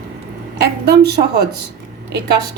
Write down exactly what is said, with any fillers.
একদম সহজ এই কাজটা।